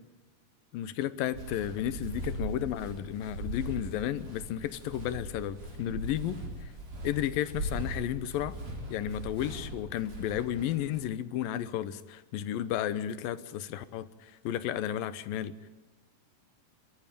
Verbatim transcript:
المشكله بتاعت فينيسيوس دي كانت موجوده مع رودري- مع رودريجو من زمان، بس ما كانتش بتاخد بالها لسبب ان رودريجو قدر يكيف نفسه على الناحيه اليمين بسرعه. يعني ما طولش، هو كان بيلعبه يمين ينزل يجيب جون عادي خالص. مش بيقول بقى، مش بيطلع تصريحات يقول لك لا ده انا بلعب شمال.